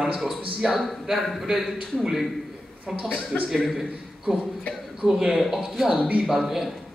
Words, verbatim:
mennesker, og spesielt, det er, og det er utrolig fantastisk egentlig, hvor, hvor aktuell Bibelen er.